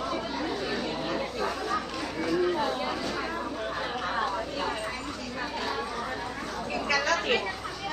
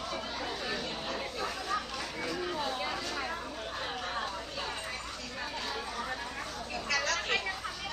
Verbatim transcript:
กินกันแล้วติด